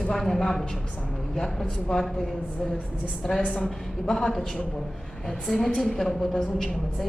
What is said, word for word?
Навичок саме, як працювати з, зі стресом і багато чого. Це не тільки робота з учнями, це